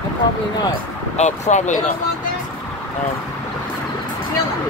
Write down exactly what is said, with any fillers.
Probably not. Uh, probably you not. Don't want that? Um. Killing it.